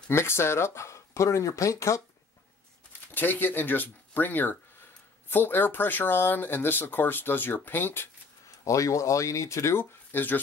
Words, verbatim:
Mix that up, put it in your paint cup, take it and just bring your full air pressure on, and this of course does your paint. All you want, all you need to do is just